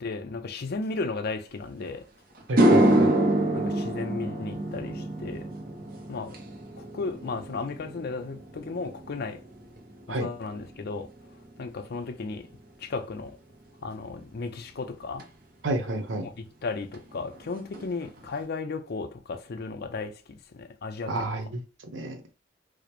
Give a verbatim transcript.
てなんか自然見るのが大好きなんで、なんか自然見に行ったりして、まあ国まあそのアメリカに住んでた時も国内そうなんですけど、はい、なんかその時に近くのあのメキシコとかはいはいはい、行ったりとか、基本的に海外旅行とかするのが大好きですね。アジア圏ああ、いいですね。